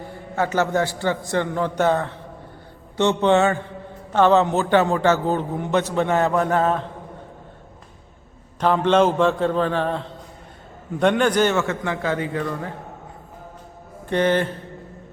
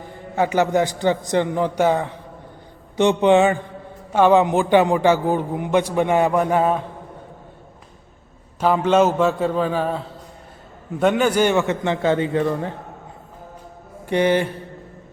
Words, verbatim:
આટલા બધા સ્ટ્રક્ચર નહોતા, તો પણ આવા મોટા મોટા ગોળ ગુંબજ બનાવવાના, થાંભલા ઊભા કરવાના. ધન્ય છે એ વખતના કારીગરોને કે